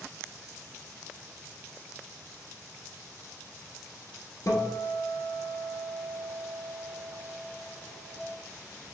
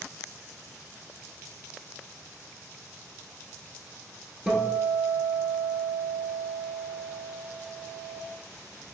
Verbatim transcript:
(no speech)